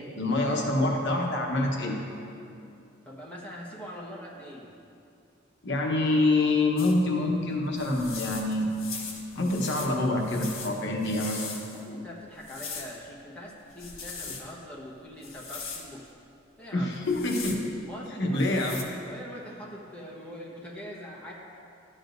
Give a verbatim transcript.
الميه اصلا واحده واحده عماله تقل. طب مثلا هسيبه على النار قد ايه؟ يعني ممكن ممكن مثلا يعني ممكن ساعه الا ربع كده او أربعين دقيقه مثلا. انت بتضحك عليا يا شيخ، انت عايز تيجي تنزل وتهزر وتقول لي انت ما بتعرفش تطبخ. ايه يا عم؟ ما هو أصل ليه دلوقتي يا عم؟ هي دلوقتي حاطط البوتاجاز